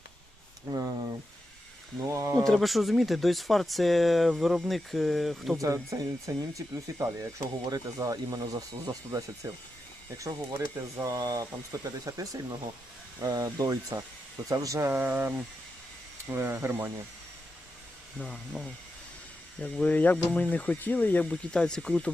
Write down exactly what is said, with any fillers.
А, ну, а... ну, треба ж розуміти, Deutz-Fahr це виробник, хто це, це, це німці плюс Італія, якщо говорити за, іменно за, за сто десять сил. Якщо говорити за там, сто п'ятдесят сильного е, Deutz, то це вже е, Германія. Да, ну, якби, як би ми не хотіли, якби китайці круто